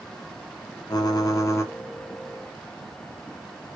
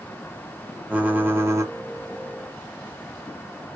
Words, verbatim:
(no speech)